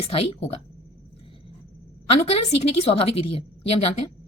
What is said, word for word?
स्थायी होगा। अनुकरण सीखने की स्वाभाविक विधि है, ये हम जानते हैं।